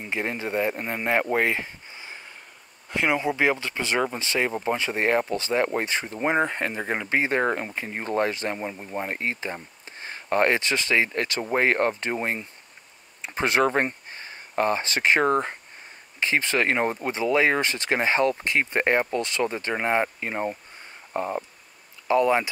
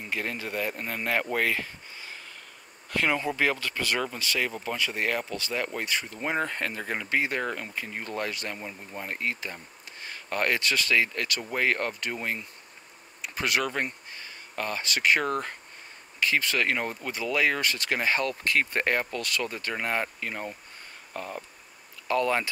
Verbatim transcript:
and get into that, and then that way, you know, we'll be able to preserve and save a bunch of the apples that way through the winter, and they're going to be there, and we can utilize them when we want to eat them. Uh, it's just a it's a way of doing preserving, uh, secure, keeps it, you know, with the layers. It's going to help keep the apples so that they're not, you know, uh, all on